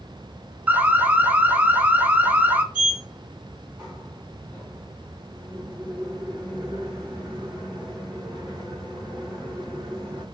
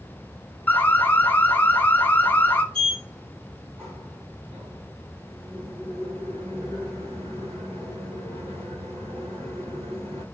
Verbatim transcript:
(no speech)